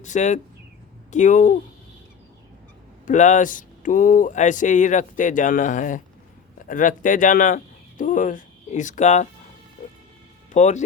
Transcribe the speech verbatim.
से Q plus two ऐसे ही रखते जाना है रखते जाना तो इसका फोर्थ